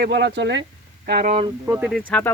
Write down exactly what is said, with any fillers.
বলা চলে, কারণ প্রতিটি ছাতা